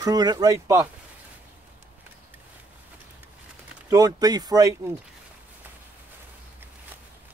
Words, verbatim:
prune it right back. Don't be frightened.